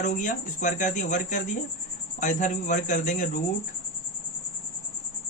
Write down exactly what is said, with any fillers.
हो गया, स्क्वायर कर दिया, वर्ग कर दिया, और इधर भी वर्ग कर देंगे, रूट